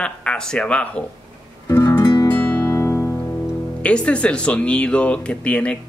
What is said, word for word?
hacia abajo. Este es el sonido que tiene